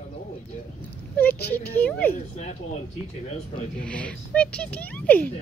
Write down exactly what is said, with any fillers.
What's he doing? Snap-on keychain. That was probably ten bucks. What's he doing?